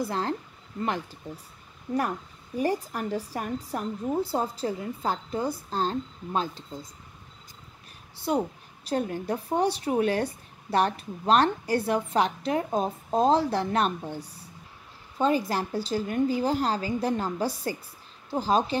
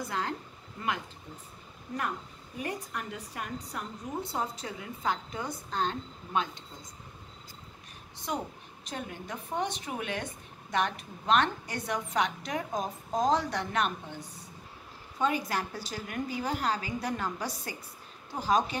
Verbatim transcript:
and multiples. Now let's understand some rules of children, factors and multiples. So children, the first rule is that one is a factor of all the numbers. For example children, we were having the number six. So how can